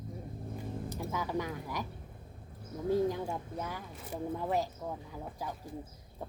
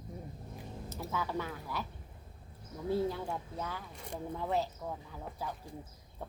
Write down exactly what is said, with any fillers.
มันพากันมาไหนมันมียังกับยาจนมาแวะก่อนนะเราเจ้ากินกับ